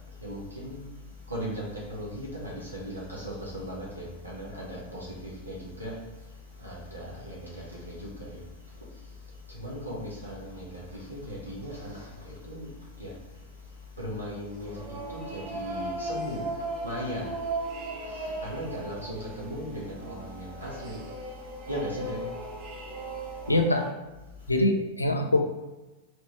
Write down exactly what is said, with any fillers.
ya mungkin kalau di bidang teknologi kita nggak bisa bilang kesel-kesel banget ya, karena ada positifnya juga, ada yang negatifnya juga ya. Cuman kalau misalnya negatifnya jadinya anak itu ya bermainnya itu jadi semu, maya, karena nggak langsung ketemu dengan orang yang asli, ya nggak sih? Iya Kak. Jadi yang aku